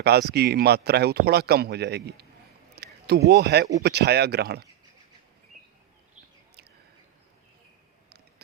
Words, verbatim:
प्रकाश की मात्रा है वो थोड़ा कम हो जाएगी, तो वो है उपछाया ग्रहण।